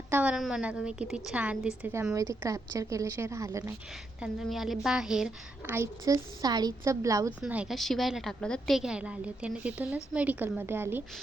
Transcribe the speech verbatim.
वातावरण म्हणा तुम्ही किती छान दिसते, त्यामुळे ते कॅप्चर केल्याशिवाय राहिलं नाही. त्यानंतर मी आले बाहेर. आईचं साडीचं ब्लाऊज नाही का शिवायला टाकलं होतं ते घ्यायला आली होती आणि तिथूनच मेडिकलमध्ये आली.